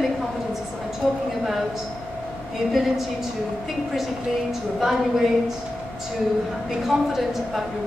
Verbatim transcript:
Competencies, I'm talking about the ability to think critically, to evaluate, to be confident about your